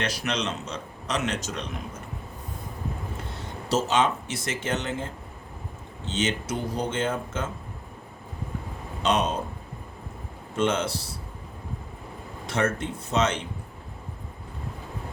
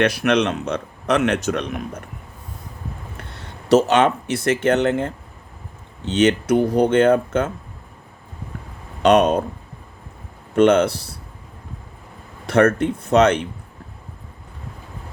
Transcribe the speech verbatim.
Rational number और natural number. तो आप इसे क्या लेंगे, ये टू हो गया आपका और प्लस थर्टी फाइव